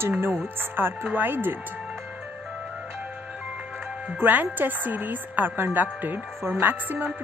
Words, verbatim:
notes are provided. Grand test series are conducted for maximum